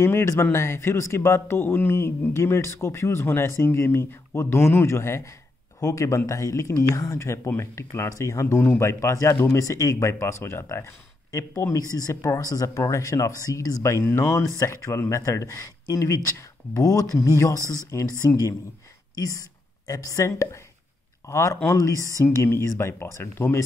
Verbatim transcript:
Gametes बनना है, फिर उसके बाद तो उन गेमेट्स को फ्यूज़ होना है सिंगेमी, वो दोनों जो है हो के बनता है। लेकिन यहाँ जो है एपोमेक्टिक प्लांट से यहाँ दोनों बाईपास या दो में से एक बाईपास हो जाता है। Apomixis a process of production of seeds bye non sexual method in which both meiosis and syngamy is absent और ओनली सिंगेमी इज बाईपास्ड। दो में